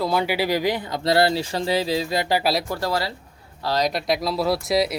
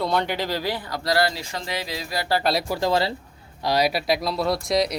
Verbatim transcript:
টুমান teddy baby, আপনারা নিঃসন্দেহে baby পেয়ারটা কালেক্ট করতে পারেন। এটা ট্যাগ নম্বর হচ্ছে